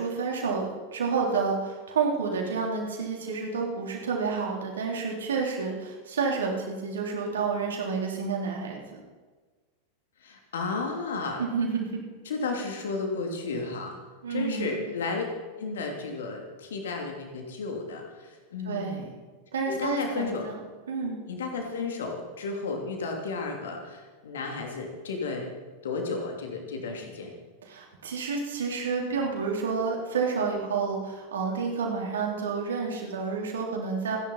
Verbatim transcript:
出分手之后的痛苦的这样的记忆其实都不是特别好的，但是确实算是有契机，就是当我认识了一个新的男孩子。啊，这倒是说得过去哈，真是嗯。来了新的这个替代了那个旧的。嗯，对，但是现在你大概分手想想嗯。你大概分手之后遇到第二个男孩子，这个多久了？这个这段时间？其实其实并不是说分手以后，呃，立刻马上就认识的，而是说可能在